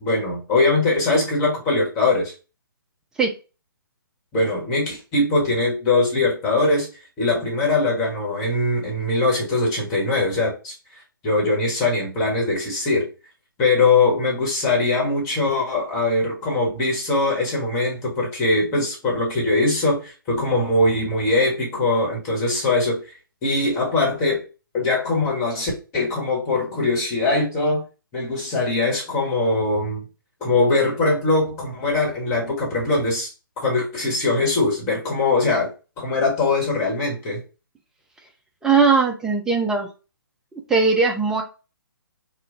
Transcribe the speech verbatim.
Bueno, obviamente, ¿sabes qué es la Copa Libertadores? Sí, Bueno, mi equipo tiene dos Libertadores y la primera la ganó en, en mil novecientos ochenta y nueve, o sea, yo, yo ni estaba ni en planes de existir, pero me gustaría mucho haber como visto ese momento porque, pues, por lo que yo he visto, fue como muy, muy épico, entonces todo eso. Y aparte, ya como, no sé, como por curiosidad y todo, me gustaría es como como ver, por ejemplo, cómo era en la época, por ejemplo, donde es, cuando existió Jesús, ver cómo, o sea, cómo era todo eso realmente. ah, te entiendo. Te dirías muy